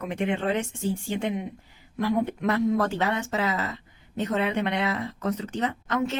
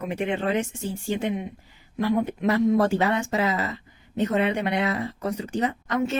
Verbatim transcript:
cometer errores, se sienten más, más motivadas para mejorar de manera constructiva. Aunque